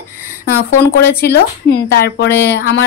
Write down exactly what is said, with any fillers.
Phone করেছিল। তারপরে আমার